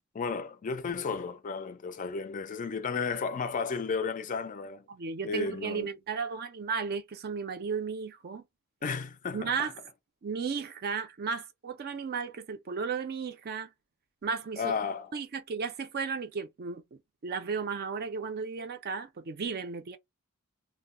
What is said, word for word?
Bueno, yo estoy solo realmente, o sea que en ese sentido también es fa- más fácil de organizarme, ¿verdad? Obvio, yo Eh, tengo que no. alimentar a dos animales, que son mi marido y mi hijo, más mi hija, más otro animal que es el pololo de mi hija, más mis otras Ah, dos hijas que ya se fueron y que mm, las veo más ahora que cuando vivían acá, porque viven metidas.